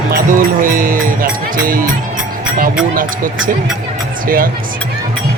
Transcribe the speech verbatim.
মাদল হয়ে নাচ করছে, এই বাবু নাচ করছে শ্রেয়াংশ।